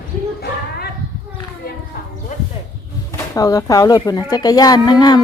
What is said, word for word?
เขากับเขารถพุ่นน่ะจักรยานนางงาม